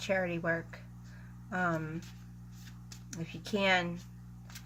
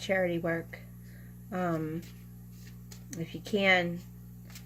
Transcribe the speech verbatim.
charity work. Um, if you can,